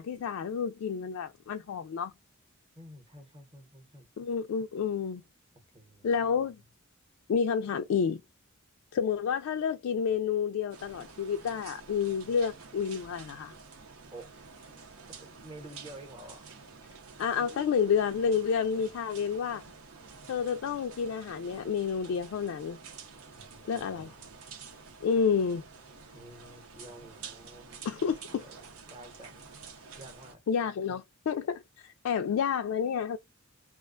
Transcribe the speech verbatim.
ที่สะอาดก็คือกลิ่นมันแบบมันหอมเนาะอืมใช่ใช่ใช่ใช่ใช่อืมอืมอืมโอเคแล้วมีคำถามอีกสมมติว่าถ้าเลือกกินเมนูเดียวตลอดชีวิตได้อะมีเลือกเมนูอะไรนะคะโอ้เมนูเดียวเองเหรออ่ะเอาสักหนึ่งเดือนหนึ่งเดือนมีชาเลนจ์ว่าเธอจะต้องกินอาหารเนี้ยเมนูเดียวเท่านั้นเลือกอะไรอืมเมนูเดียวเหรอยากจังยากมากยากเนาะแอบยากนะเนี่ย